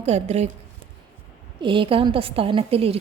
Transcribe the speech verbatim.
അദ്രക് ഏകാന്ത സ്ഥാനത്തിൽ